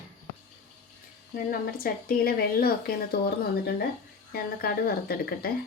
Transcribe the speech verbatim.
നമ്മുടെ ചട്ടിയിലെ വെള്ളമൊക്കെ ഒന്ന് തോർന്ന് വന്നിട്ടുണ്ട്. ഞാൻ കടുക് വറുത്തെടുക്കട്ടെ.